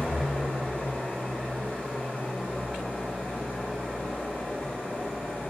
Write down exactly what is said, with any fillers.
(no speech)